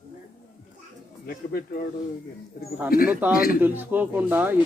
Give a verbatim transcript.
తన్ను తాను తెలుసుకోకుండా